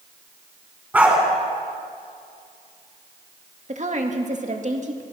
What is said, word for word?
The coloring consisted of dainty